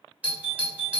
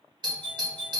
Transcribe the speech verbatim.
(no speech)